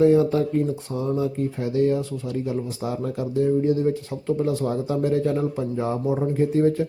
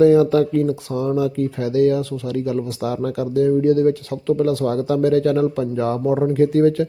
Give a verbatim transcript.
ਆ ਤਾਂ ਕੀ ਨੁਕਸਾਨ ਆ, ਕੀ ਫਾਇਦੇ ਆ, ਸੋ ਸਾਰੀ ਗੱਲ ਵਿਸਤਾਰ ਨਾਲ ਕਰਦੇ ਹਾਂ ਵੀਡੀਓ ਦੇ ਵਿੱਚ। ਸਭ ਤੋਂ ਪਹਿਲਾਂ ਸਵਾਗਤ ਆ ਮੇਰੇ ਚੈਨਲ ਪੰਜਾਬ ਮਾਡਰਨ ਖੇਤੀ ਵਿੱਚ।